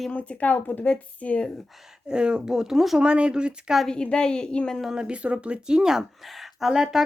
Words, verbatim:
Йому цікаво подивитися, бо, тому що в мене є дуже цікаві ідеї іменно на бісероплетіння, але так